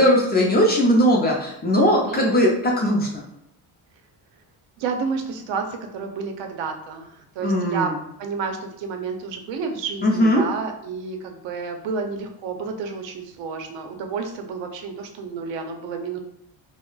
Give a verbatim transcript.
Родственников не очень много, но как бы так нужно. Я думаю, что ситуации, которые были когда-то. То есть я М. понимаю, что такие моменты уже были в жизни, Мгм. да, и как бы было нелегко, было даже очень сложно. Удовольствие было вообще не то, что на нуле, оно было минус